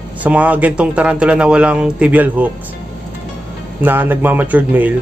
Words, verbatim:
sa mga gantong tarantula na walang tibial hooks na nagmamatured male,